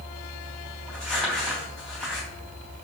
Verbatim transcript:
(no speech)